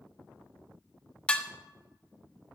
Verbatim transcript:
(no speech)